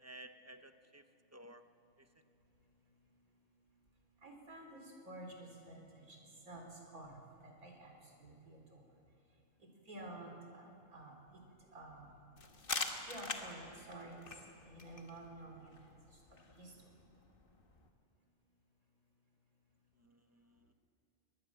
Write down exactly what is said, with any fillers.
and at a thrift store recently. I found this gorgeous vintage silk scarf that I absolutely adore. It felt, uh, uh, it uh, feels like stories, and I love knowing its history.